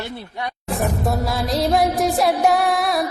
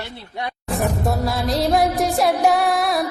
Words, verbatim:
చెప్తున్నా నీ మంచి చెడ్డ